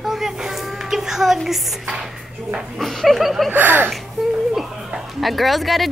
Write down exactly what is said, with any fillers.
Okay, give hugs. Hug. A girl's got to